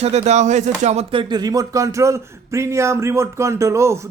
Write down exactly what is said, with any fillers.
সাথে দেওয়া হয়েছে চমৎকার একটি remote control, premium remote control. ও